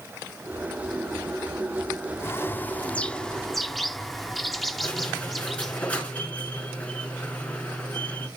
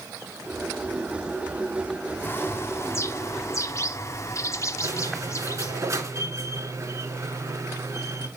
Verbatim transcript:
(no speech)